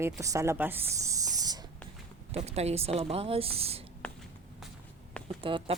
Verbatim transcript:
dito sa labas. Ito tayo sa labas. Ito,